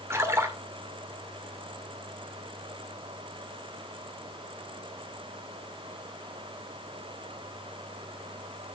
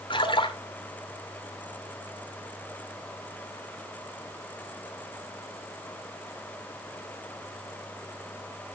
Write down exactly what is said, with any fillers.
(no speech)